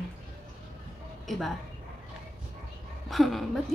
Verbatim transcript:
Iba? Ba't